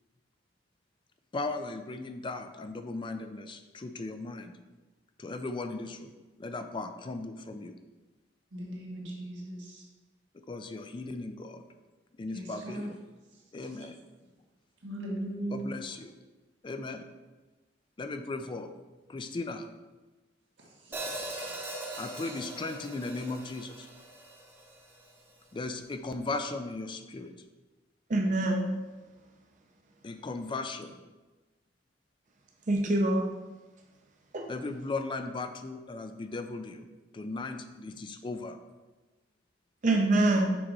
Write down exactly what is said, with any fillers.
Power that is bringing doubt and double-mindedness through to your mind, to everyone in this room, let that power crumble from you. In the name of Jesus. Because you're hidden in God, in His pavilion. Amen. Hallelujah. God bless you. Amen. Let me pray for Christina. I pray be strengthened in the name of Jesus. There's a conversion in your spirit. Amen. A conversion. Thank you, Lord. Every bloodline battle that has bedeviled you, tonight it is over. Amen.